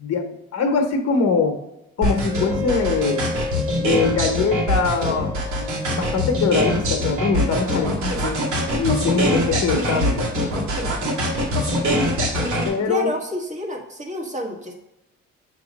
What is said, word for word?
de algo así como, como si fuese eh, galleta bastante quebradiza, que voy a preguntar no sé si me estoy equivocando. Claro, Pero sí, sería, una, sería un sándwich.